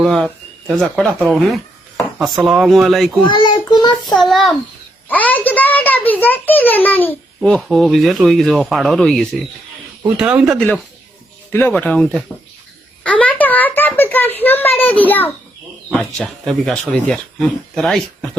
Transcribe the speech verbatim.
তেজা কটা তরাও হ্যাঁ আসসালামু আলাইকুম ওয়ালাইকুম আসসালাম এই কিদাটা বিজেটি রে নানি ওহো বিজেট হই গেছে ফাড়ো হই গেছে উঠা উনটা দিলাও দিলাও বাটা উনটা আমার টাকা বিকাশ নম্বরে দিলাও আচ্ছা তা বিকাশ করে দিয়ার হ্যাঁ তাই